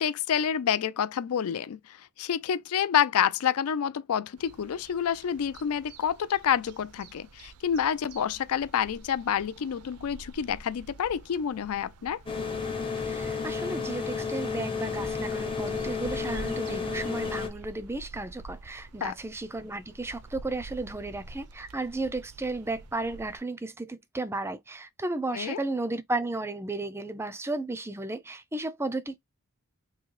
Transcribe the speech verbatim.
টেক্সটাইলের ব্যাগের কথা বললেন, সেক্ষেত্রে বা গাছ লাগানোর মতো পদ্ধতিগুলো সেগুলো আসলে দীর্ঘমেয়াদে কতটা কার্যকর থাকে? কিংবা যে বর্ষাকালে পানির চাপ বাড়লে কি নতুন করে ঝুঁকি দেখা দিতে পারে? কি মনে হয় আপনার? আসলে জিও টেক্সটাইল ব্যাগ বা গাছ লাগানোর পদ্ধতিগুলো সাধারণত দীর্ঘ সময় ভাঙন রোধে বেশ কার্যকর। গাছের আচ্ছা। শিকড় মাটিকে শক্ত করে আসলে ধরে রাখে। আর জিও টেক্সটাইল ব্যাগ পাড়ের গাঠনিক স্থিতিটা বাড়ায়। তবে এ বর্ষাকালে নদীর পানি অনেক বেড়ে গেলে বা স্রোত বেশি হলে এসব পদ্ধতি